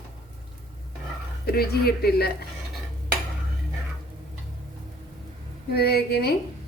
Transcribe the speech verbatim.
രുചി കിട്ടില്ല. ഇതിലേക്ക് ഇനി